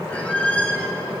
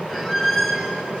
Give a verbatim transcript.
(no speech)